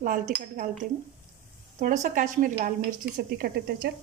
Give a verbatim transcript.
लाल तिखट घालते मी, थोडंसं काश्मीरी लाल मिरचीचं तिखट आहे त्याच्यात.